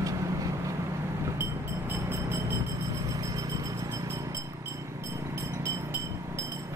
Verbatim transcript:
(no speech)